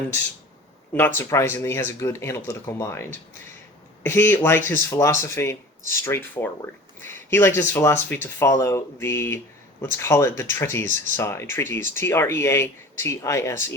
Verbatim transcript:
and not surprisingly, has a good analytical mind. He liked his philosophy straightforward. He liked his philosophy to follow the, let's call it the treatise side. Treatise, T R E A T I S E.